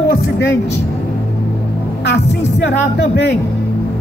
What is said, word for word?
o Ocidente, assim será também